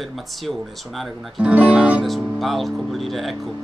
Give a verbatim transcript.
affermazione, suonare con una chitarra grande sul palco, vuol dire ecco